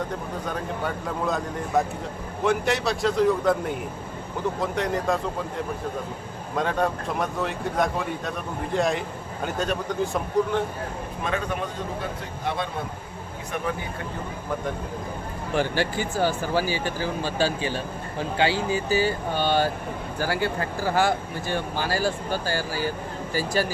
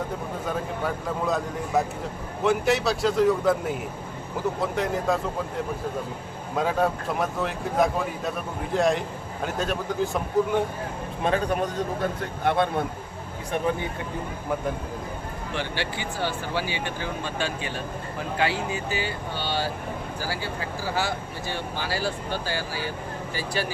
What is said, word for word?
ते फक्त जरांगे पाटलामुळे आलेले, बाकीच्या कोणत्याही पक्षाचं योगदान नाही आहे. मग तो कोणताही नेता असो, कोणत्याही पक्षाचा असो, मराठा समाज जो एक दाखवली त्याचा तो विजय आहे. आणि त्याच्याबद्दल मी संपूर्ण मराठा समाजाच्या लोकांचे आभार मानतो की सर्वांनी एकत्र येऊन मतदान केलेलं आहे. बरं, नक्कीच सर्वांनी एकत्र येऊन मतदान केलं, पण काही नेते जरांगे फॅक्टर हा म्हणजे मानायला सुद्धा तयार नाही आहेत. त्यांच्या